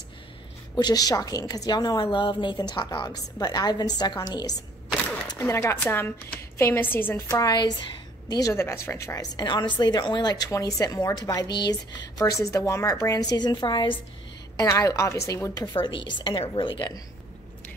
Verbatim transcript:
which is shocking because y'all know I love Nathan's hot dogs, but I've been stuck on these. And then I got some Famous seasoned fries. These are the best French fries, and honestly they're only like twenty cents more to buy these versus the Walmart brand seasoned fries, and I obviously would prefer these, and they're really good.